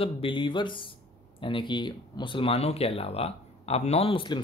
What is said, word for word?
the believers यानी कि मुसलमानों के अलावा आप नॉन मुस्लिम